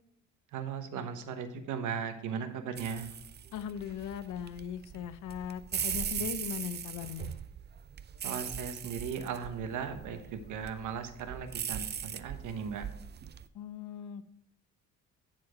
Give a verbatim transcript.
Halo, selamat sore juga, Mbak. Gimana kabarnya? Alhamdulillah baik, sehat. Kakaknya sendiri gimana nih kabarnya? Kalau saya sendiri alhamdulillah baik juga, malah sekarang lagi santai-santai aja nih, Mbak. Mmm.